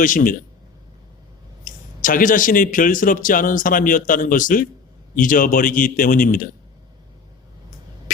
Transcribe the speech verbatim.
것입니다. 자기 자신이 별스럽지 않은 사람이었다는 것을 잊어버리기 때문입니다.